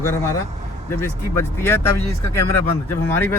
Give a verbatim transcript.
अगर हमारा जब इसकी बजती है तब ये इसका कैमरा बंद, जब हमारी